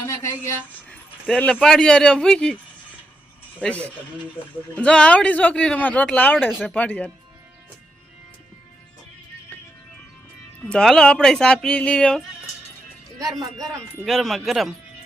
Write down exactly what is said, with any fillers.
અમે ખાઈ ગયા એટલે પાડ્યો રે ભૂખી જો આવડી છોકરીને મારા રોટલા આવડે છે પાડિયા તો હાલો આપણે ચા પી લઈએ ગરમા ગરમ ગરમા ગરમ